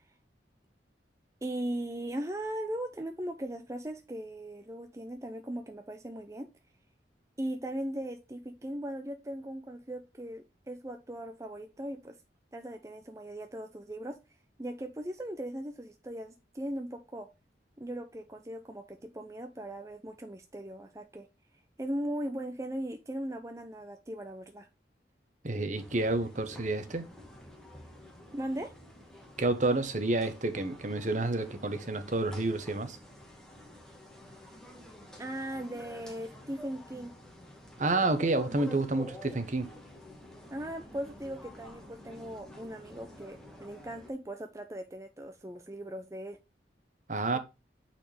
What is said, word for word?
Y, ajá, luego también como que las frases que luego tiene también como que me parece muy bien. Y también de Stephen King, bueno, yo tengo un conocido que es su autor favorito y pues trata de tener en su mayoría todos sus libros, ya que pues sí son interesantes sus historias, tienen un poco, yo lo que considero como que tipo miedo, pero a la vez mucho misterio, o sea que es muy buen género y tiene una buena narrativa, la verdad. Eh, ¿y qué autor sería este? ¿Dónde? ¿Qué autor sería este que, que mencionas de que coleccionas todos los libros y demás? Ah, de Stephen King. Ah, ok, a vos también te gusta mucho Stephen King. Ah, pues digo que también pues tengo un amigo que le encanta y por eso trato de tener todos sus libros de él. Ah.